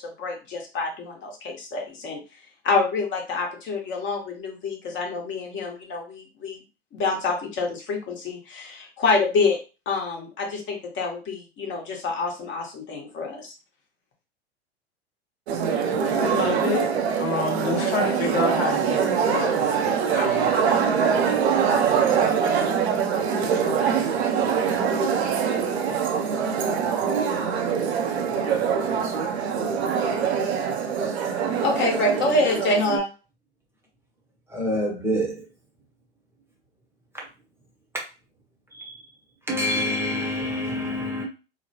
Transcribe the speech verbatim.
to break just by doing those case studies. And I would really like the opportunity, along with New V, because I know me and him, you know, we we bounce off each other's frequency quite a bit. Um, I just think that that would be, you know, just an awesome, awesome thing for us. Um, just trying to figure out how to get Okay, great. Go ahead, Jayhan. I bet.